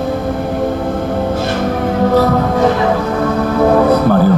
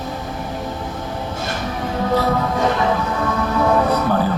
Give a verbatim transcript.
마리오.